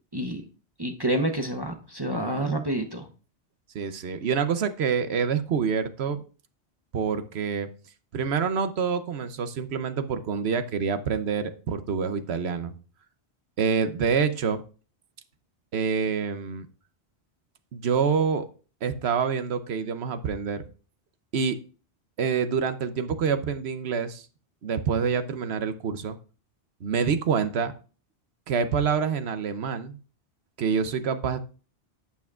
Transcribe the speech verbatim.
y, y créeme que se va, se va rapidito. Sí, sí. Y una cosa que he descubierto, porque primero no todo comenzó simplemente porque un día quería aprender portugués o italiano. Eh, de hecho, em, yo estaba viendo qué idiomas aprender y eh, durante el tiempo que yo aprendí inglés, después de ya terminar el curso, me di cuenta que hay palabras en alemán que yo soy capaz